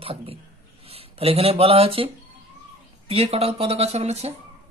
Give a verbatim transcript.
থাকবে। তাহলে এখানে বলা হয়েছে পি এর কটা উৎপাদক আছে বলেছে